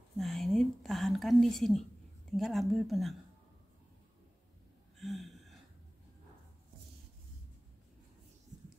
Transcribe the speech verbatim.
Nah, ini tahankan di sini, tinggal ambil benang. Nah.